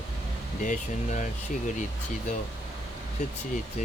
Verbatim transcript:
National Security Security